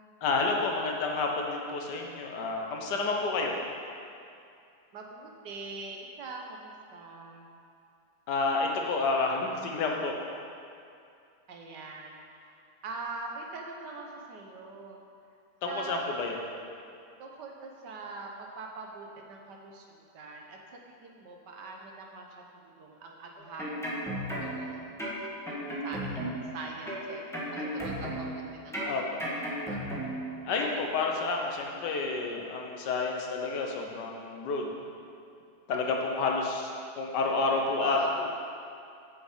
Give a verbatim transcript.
Ah, hello po, magandang hapon din po sa inyo. Ah, kamusta naman po kayo? Mabuti, ikaw kamusta? Ah, ito po, ah, kakagising lang po. Ayan. Ah, may tanong lang ako sa'yo. Sa Tungkol saan po ba 'yun? tungkol ba sa pagpapabuti ng kalusugan at sa tingin mo paano nakakatulong ang agham ng mga sci sciences sa pagpapabuti ng Opo. kalusugan? Ayun po, para sa akin siyempre ang science talaga sobrang broad. Talaga pong halos kung araw-araw po at Oo,